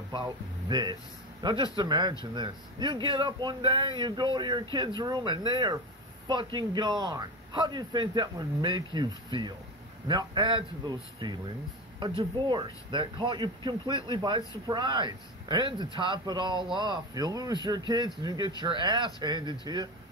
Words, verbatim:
about this. Now just imagine this. You get up one day, you go to your kid's room, and they are fucking gone. How do you think that would make you feel? Now add to those feelings a divorce that caught you completely by surprise. And to top it all off, you lose your kids and you get your ass handed to you